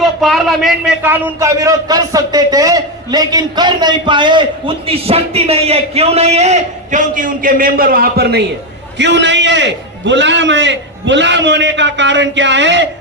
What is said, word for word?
तो पार्लियामेंट में कानून का विरोध कर सकते थे, लेकिन कर नहीं पाए। उतनी शक्ति नहीं है। क्यों नहीं है? क्योंकि उनके मेंबर वहां पर नहीं है। क्यों नहीं है? गुलाम है। गुलाम होने का कारण क्या है?